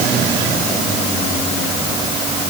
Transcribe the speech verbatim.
(no speech)